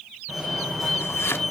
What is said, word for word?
(no speech)